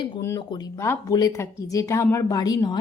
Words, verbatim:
গণ্য করি বা বলে থাকি, যেটা আমার বাড়ি নয়